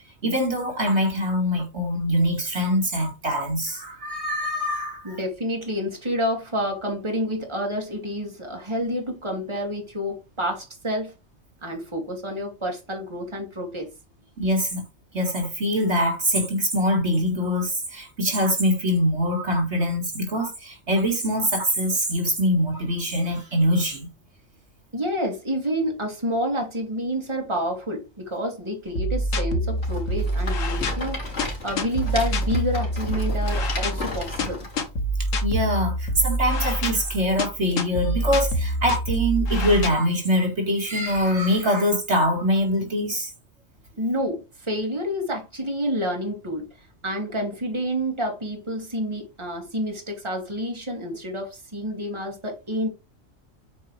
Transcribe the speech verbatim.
even though I might have my own unique strengths and talents. Definitely, instead of uh, comparing with others, it is uh, healthier to compare with your past self and focus on your personal growth and progress. Yes, yes, I feel that setting small daily goals, which helps me feel more confidence because every small success gives me motivation and energy. Yes, even a small achievements are powerful because they create a sense of progress and make you uh, believe that bigger achievements are also possible. Yeah, sometimes I feel scared of failure because I think it will damage my reputation or make others doubt my abilities. No, failure is actually a learning tool, and confident uh, people see me uh, see mistakes as lesson instead of seeing them as the end.